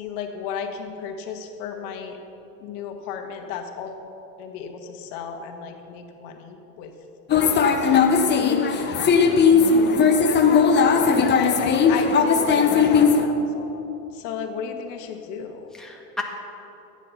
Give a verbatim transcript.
like what I can purchase for my new apartment, that's all I'm gonna be able to sell and like make money with. We'll start on August eighth, Philippines versus Angola sa Vitoria, Spain. August tenth, Philippines. So like, what do you think I should do?